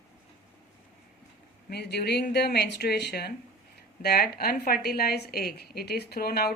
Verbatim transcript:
means during the menstruation, that unfertilized egg, it is thrown out